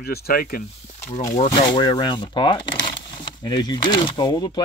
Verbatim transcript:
We're just taking, we're going to work our way around the pot. And as you do, fold the plate.